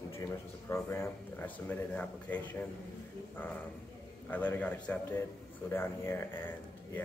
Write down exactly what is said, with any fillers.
Dreamers was a program, and I submitted an application. Um, I later got accepted, flew down here, and yeah.